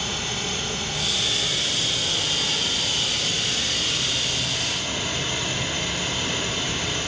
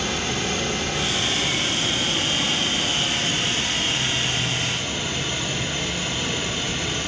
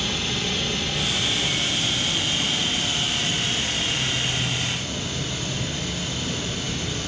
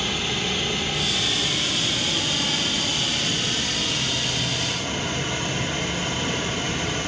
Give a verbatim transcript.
(no speech)